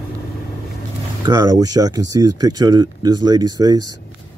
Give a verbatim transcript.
God, I wish y'all can see this picture of this lady's face.